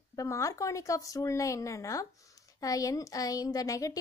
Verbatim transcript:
இப்போ மார்கோனிகாஃப்ஸ் ரூல்னா என்னன்னா இந்த நெகட்டிவ்